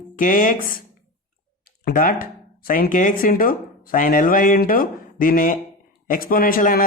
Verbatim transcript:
kx dot sign kx into sine ly into దీన్ని exponential అయినా